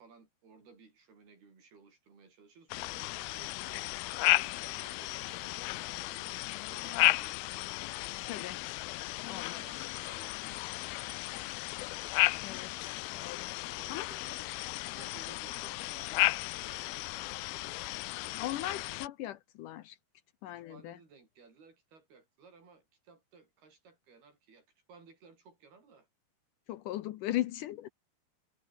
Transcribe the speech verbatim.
falan orada bir şömine gibi bir şey oluşturmaya çalışırız. Tabii. Onlar kitap yaktılar kütüphanede. Kütüphanede denk geldiler, kitap yaktılar ama kitapta kaç dakika yanar ki? Ya kütüphanedekiler çok yanar da. Çok oldukları için.